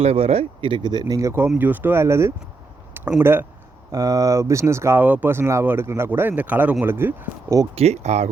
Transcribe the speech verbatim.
வேறு இருக்குது. நீங்கள் ஹோம் யூஸ்டோ அல்லது உங்களோட பிஸ்னஸ்க்காக பர்சனலாக எடுக்கிறனா கூட இந்த கலர் உங்களுக்கு ஓகே ஆகும்.